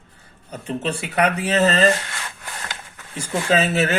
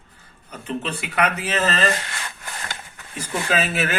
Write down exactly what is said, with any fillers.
और तुमको सिखा दिए हैं, इसको कहेंगे रे